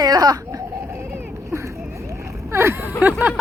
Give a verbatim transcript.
เหรอ